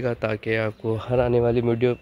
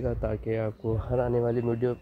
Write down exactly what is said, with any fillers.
ताकि आपको हर आने वाली वीडियो